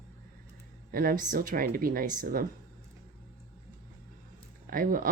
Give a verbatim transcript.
And I'm still trying to be nice to them. I will